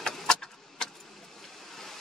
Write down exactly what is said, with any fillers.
(no speech)